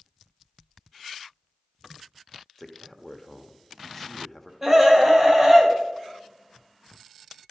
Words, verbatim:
If the cat were at home, she would have her...